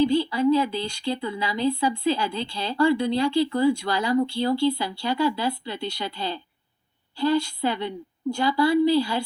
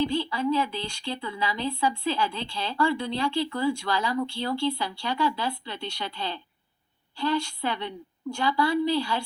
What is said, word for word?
भी अन्य देश के तुलना में सबसे अधिक है और दुनिया के कुल ज्वालामुखियों की संख्या का दस प्रतिशत है। हैश सेवन जापान में हर